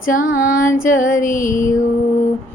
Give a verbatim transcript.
ઝાંઝરિયું